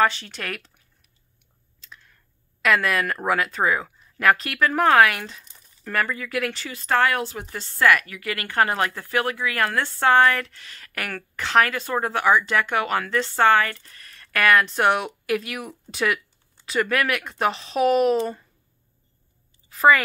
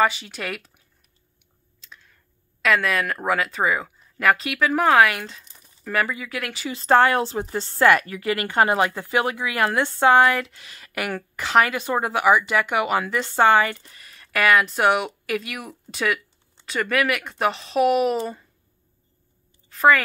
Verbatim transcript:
washi tape and then run it through. Now keep in mind, remember you're getting two styles with this set. You're getting kind of like the filigree on this side and kind of sort of the Art Deco on this side. And so if you, to, to mimic the whole frame,